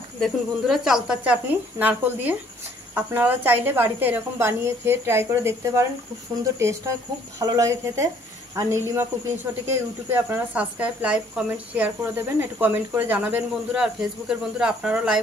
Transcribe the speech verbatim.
দেখুন বন্ধুরা, চালতার চাটনি নারকোল দিয়ে। আপনারা চাইলে বাড়িতে এরকম বানিয়ে খেয়ে ট্রাই করে দেখতে পারেন। খুব সুন্দর টেস্ট হয়, খুব ভালো লাগে খেতে। আর নীলিমা কুকিং শোটিকে ইউটিউবে আপনারা সাবস্ক্রাইব, লাইক, কমেন্ট, শেয়ার করে দেবেন। একটু কমেন্ট করে জানাবেন বন্ধুরা। আর ফেসবুকের বন্ধুরা আপনারাও লাইক